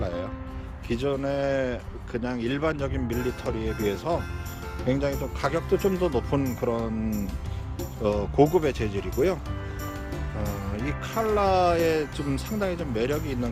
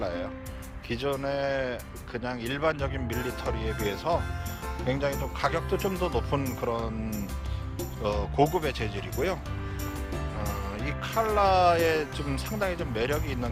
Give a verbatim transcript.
달라요. 기존의 그냥 일반적인 밀리터리에 비해서 굉장히 또 가격도 좀 더 높은 그런 어, 고급의 재질이고요. 어, 이 칼라에 좀 상당히 좀 매력이 있는